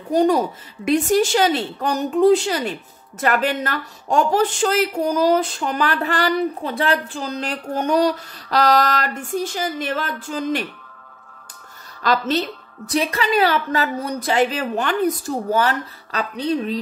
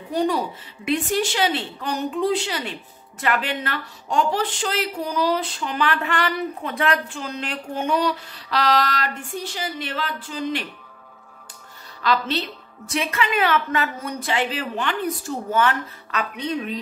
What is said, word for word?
কোনো ডিসিশনে কনক্লুশনে যাবেন না, অবশ্যই কোনো সমাধান খোঁজার জন্যে, কোনো ডিসিশন নেওয়ার জন্যে আপনি যেখানে আপনার মন চাইবে ওয়ান ইস টু ওয়ান আপনি